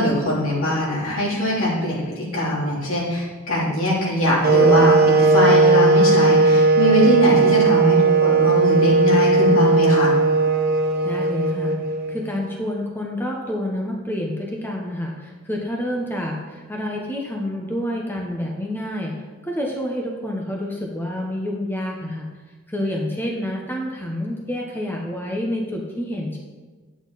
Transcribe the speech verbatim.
หรือคนในบ้านนะให้ช่วยกันเปลี่ยนพฤติกรรมอย่างเช่นการแยกขยะหรือว่าปิดไฟเวลาไม่ใช้มีวิธีไหนที่จะทำให้ทุกคนร่วมมือได้ง่ายขึ้นบ้างไหมคะได้เลยค่ะคือการชวนคนรอบตัวนะมาเปลี่ยนพฤติกรรมนะคะคือถ้าเริ่มจากอะไรที่ทำด้วยกันแบบง่ายๆก็จะช่วยให้ทุกคนเขารู้สึกว่าไม่ยุ่งยากนะคะคืออย่างเช่นนะตั้งถังแยกขยะไว้ในจุดที่เห็น